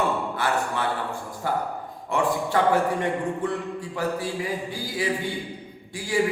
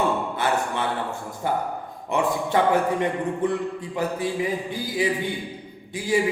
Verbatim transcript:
आर्य समाज नामक संस्था, और शिक्षा पद्धति में गुरुकुल की पद्धति में D A V D A V